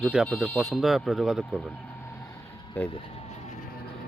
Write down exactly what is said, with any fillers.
যদি আপনাদের পছন্দ হয় আপনারা যোগাযোগ করবেন। এই যে